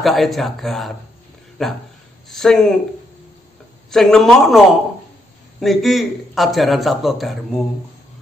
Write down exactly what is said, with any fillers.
kae jagat. Nah, sing sing nemokno niki ajaran Sabtodharma.